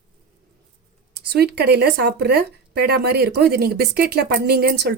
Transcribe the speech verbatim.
Sweet கடையில் சாப்பிட்ற பேடா மாதிரி இருக்கும். இது நீங்கள் பிஸ்கெட்டில் பண்ணீங்கன்னு சொல்லிட்டு